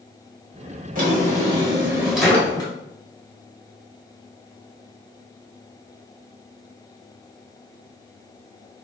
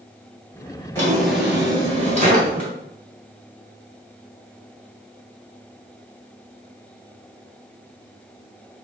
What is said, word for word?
(no speech)